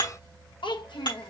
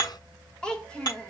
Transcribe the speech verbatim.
Egg time.